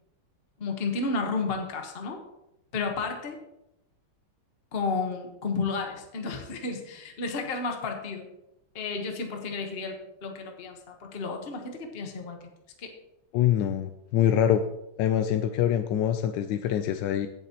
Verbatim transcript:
como quien tiene una rumba en casa, ¿no? Pero aparte, con, con pulgares. Entonces, le sacas más partido. Eh, yo cien por cien elegiría lo que no piensa. Porque lo otro, imagínate que piensa igual que tú. Es que, Uy, no, muy raro. Además, siento que habrían como bastantes diferencias ahí